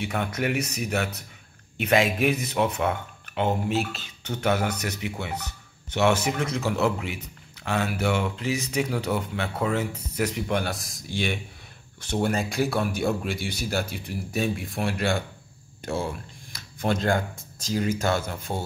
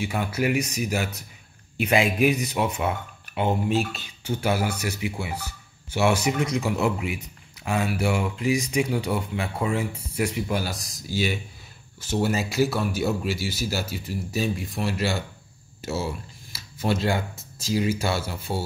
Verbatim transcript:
you can clearly see that if I get this offer, I'll make two thousand C S P coins. So I'll simply click on upgrade, and uh, please take note of my current C S P balance here. So when I click on the upgrade, you see that it will then be four hundred, uh, four hundred three thousand for